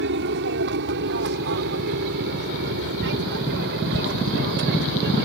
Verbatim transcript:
(no speech)